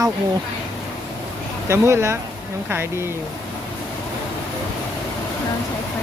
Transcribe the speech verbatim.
เก้าโมงจะมืดแล้วยังขายดีอยู่